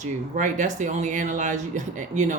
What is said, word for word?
you, right? That's the only analyze you, you know,